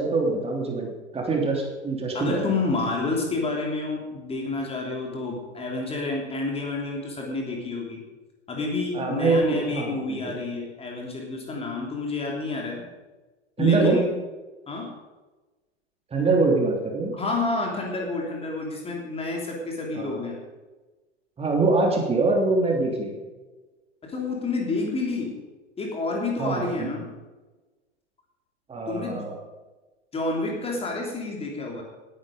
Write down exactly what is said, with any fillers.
तो बताओ मुझे भाई, काफी इंटरेस्ट इंटरेस्टिंग अगर तुम है। मार्वल्स के बारे में देखना चाह रहे हो तो Avenger end game end game तो सबने देखी होगी। अभी भी आ, मेरे नया नया भी को हाँ एक मूवी आ बिल्कुल। रही है एवेंजर की, उसका नाम तो मुझे याद नहीं आ रहा है लेकिन। थंडरबोल्ट। हाँ थंडरबोल्ट की बात कर रहे हो? हाँ हाँ, थंडरबोल्ट थंडरबोल्ट जिसमें नए सबके सभी लोग हाँ हैं। हाँ, वो आ चुकी है और वो मैं देख ली है। अच्छा वो तुमने देख भी ली? एक और भी तो हाँ आ रही हाँ है ना? बिल्कुल। तुमने आ, जॉन विक का सारे सीरीज देखा हुआ है?